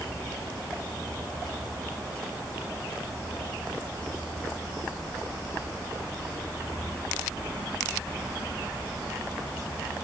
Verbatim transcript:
(no speech)